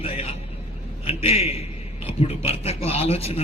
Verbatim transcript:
అంటే అప్పుడు భర్తకు ఆలోచన